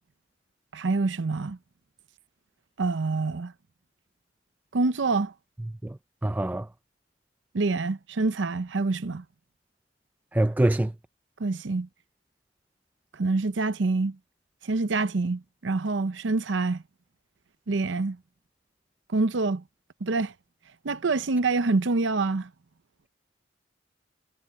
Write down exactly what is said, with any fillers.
还有什么？呃，工作、啊哈，脸、身材，还有个什么？还有个性。个性，可能是家庭，先是家庭，然后身材、脸、工作，不对，那个性应该也很重要啊。